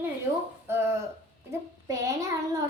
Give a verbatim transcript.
ഒരു ഇത് പേനയാണെന്ന്